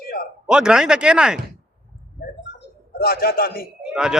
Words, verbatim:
ओ ग्राई दा केह् नां है? राजा दानी। राजा